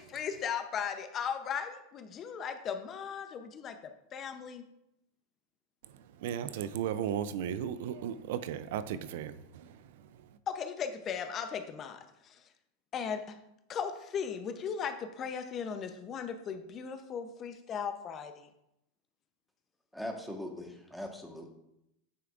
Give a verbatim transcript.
Freestyle Friday. All right. Would you like the moms or would you like the family? Man, I'll take whoever wants me. Who, who, who? Okay, I'll take the fam. Okay, you take the fam. I'll take the mods. And Coach C, would you like to pray us in on this wonderfully beautiful Freestyle Friday? Absolutely. Absolutely.